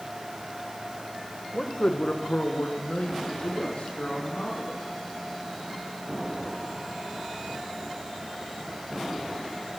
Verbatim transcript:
What good would a pearl worth millions do us here on the holiday?